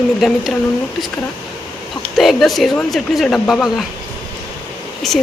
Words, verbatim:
एकदा मित्रांनो नोटीस करा, फक्त एकदा शेजवान चटणीचा डब्बा बघा.